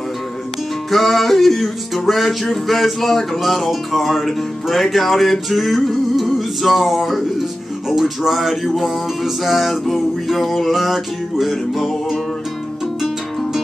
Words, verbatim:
Coyotes stretch your face like a little card, break out into czars. Oh, we tried you on for size, but we don't like you anymore.